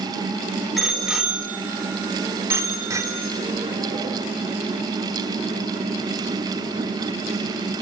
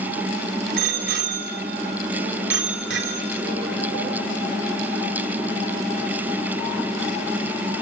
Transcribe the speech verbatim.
(no speech)